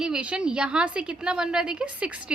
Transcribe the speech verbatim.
elevation यहाँ से कितना बन रहा है देखिए सिक्सटी